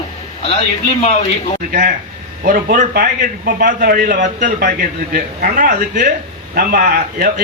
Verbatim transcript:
அதாவது இட்லி மாவு இருக்கேன் ஒரு பொருள் பாக்கெட் இப்போ பார்த்த வழியில் வத்தல் பாக்கெட் இருக்குது. ஆனால் அதுக்கு நம்ம